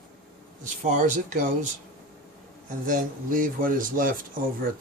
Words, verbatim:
as far as it goes, and then leave what is left over at